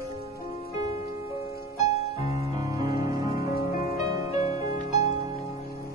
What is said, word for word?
(no speech)